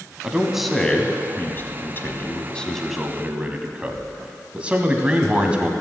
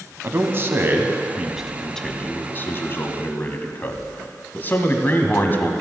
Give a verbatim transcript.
I don't say, he used to continue with the scissors open and ready to cut, that some of the greenhorns will